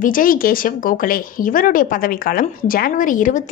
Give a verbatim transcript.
விஜய் கேஷவ் கோகலே இவருடைய பதவிக்காலம் ஜனவரி இருபத்தி